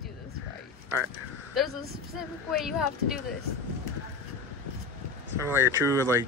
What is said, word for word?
do this right. Alright. There's a specific way you have to do this. Sound like a true, like,